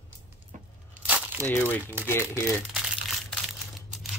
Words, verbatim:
See who we can get here.